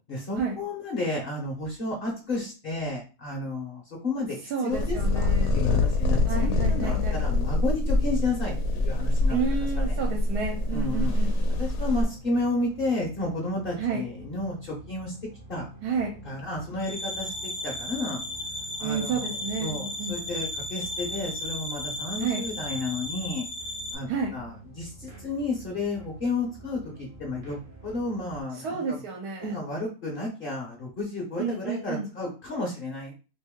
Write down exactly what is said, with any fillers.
で、そはい。こまであの、保証を厚くして、あの、そこまで必そうですよ要ですかっていうね。話になって、そんはいはいなのあったらはいはい。孫に貯金しなさいっていう話にうなってましたーん、そうね。ですね。うんうんうんうん。うん。私は、ま、隙間を見て、いつも子供たはい。ちの貯金をしてきたはい。から、そのやり方してきたから、あうん、そうですの、ね。そう、それうん。で掛け捨てで、それもまださんじゅうはい。だいなのに、あのはい。さ、実質にそれ保険を使う時って、ま、よっぽど、まあ、なそうですんかよ運がね。悪くなきゃ、ろくじゅう超うんうえたぐらいからんうん。使うかもしれない